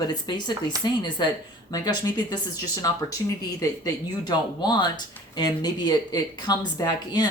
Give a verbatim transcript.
What it's basically saying is that, my gosh, maybe this is just an opportunity that, that you don't want, and maybe it, it comes back in